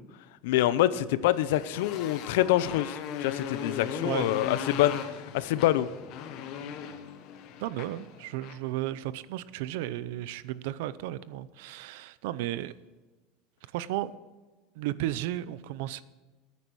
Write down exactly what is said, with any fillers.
Mais en mode, c'était pas des actions très dangereuses. Tu vois, c'était des actions ouais. euh, assez, ban assez ballot. Non, mais ouais, je, je, vois, je vois absolument ce que tu veux dire et je suis même d'accord avec toi, honnêtement. Non, mais franchement, le P S G, on commence